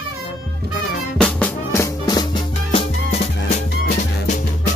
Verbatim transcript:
(no speech)